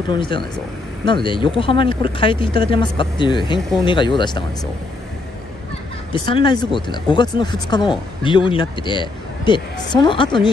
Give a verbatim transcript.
東京にしてたんですよ。なので横浜にこれ変えていただけますかっていう変更願いを出したんですよ。でサンライズ号っていうのはごがつのふつかの利用になってて、でその後に